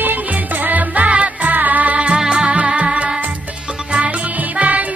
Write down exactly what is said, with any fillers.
(no speech)